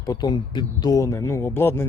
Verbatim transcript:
потім піддони, ну обладнання